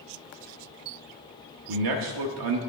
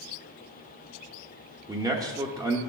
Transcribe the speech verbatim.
We next looked under